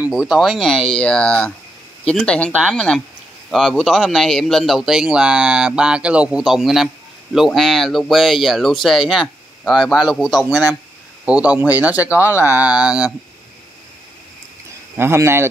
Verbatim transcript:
Buổi tối ngày chín tây tháng tám anh em. Rồi buổi tối hôm nay thì em lên đầu tiên là ba cái lô phụ tùng anh em. Lô A, lô B và lô C ha. Rồi ba lô phụ tùng anh em. Phụ tùng thì nó sẽ có là hôm nay là